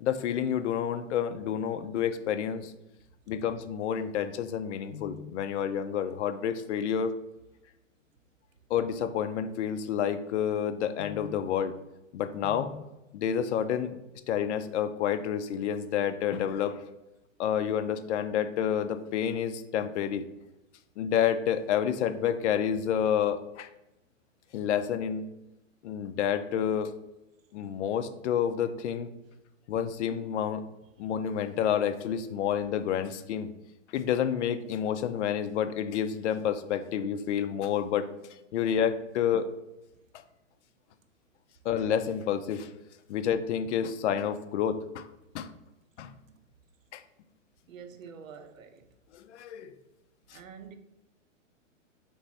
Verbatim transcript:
The feeling you do not uh, do not do experience becomes more intense and meaningful when you are younger. Heartbreaks, failure, or disappointment feels like uh, the end of the world. But now there is a certain steadiness, a quiet resilience that uh, develops. Uh, you understand that uh, the pain is temporary, that uh, every setback carries a lesson in mm, that uh, most of the thing once seemed mon- monumental are actually small in the grand scheme. It doesn't make emotion vanish, but it gives them perspective. You feel more, but you react uh, uh, less impulsive, which I think is sign of growth. Yes, you are right. And